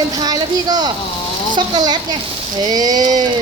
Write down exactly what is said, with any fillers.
เป็นทายแล้วพี่ก็ช็อกโกแลตไงเฮ้